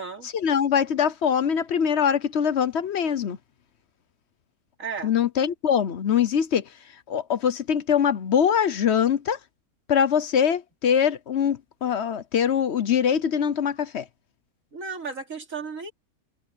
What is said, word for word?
Senão vai te dar fome na primeira hora que tu levanta mesmo. É. Não tem como, não existe. Você tem que ter uma boa janta para você ter, um, uh, ter o, o direito de não tomar café. Não, mas a questão não é nem